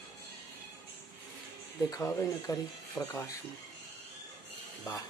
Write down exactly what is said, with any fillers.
दिखावे न करी प्रकाश में। वाह।